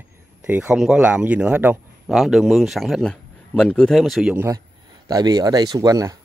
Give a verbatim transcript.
thì không có làm gì nữa hết đâu. Đó, đường mương sẵn hết nè, mình cứ thế mà sử dụng thôi. Tại vì ở đây xung quanh nè